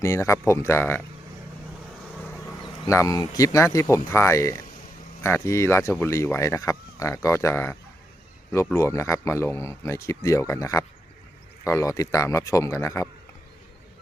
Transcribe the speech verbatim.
นี้นะครับผมจะนำคลิปนะที่ผมถ่ายที่ราชบุรีไว้นะครับก็จะรวบรวมนะครับมาลงในคลิปเดียวกันนะครับก็รอติดตามรับชมกันนะครับ